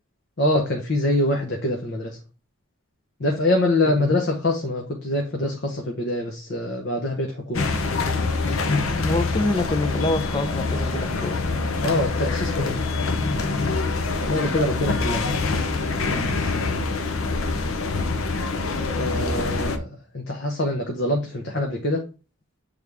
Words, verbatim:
اه كان في زي وحدة كده في المدرسة. ده في أيام المدرسة الخاصة، ما كنت زيك في مدرسة خاصة في البداية، بس آه، بعدها بقيت حكومة. هو كلنا كنا في الأول خالص ما كنا كده حكومة. اه التأسيس كده، مرة كده ربنا كلها. آه، انت حصل انك اتظلمت في امتحان قبل كده؟